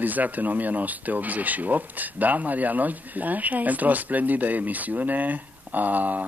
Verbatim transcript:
Realizat în o mie nouă sute optzeci și opt, da, Maria Noghi? Da, așa este. Într-o splendidă emisiune a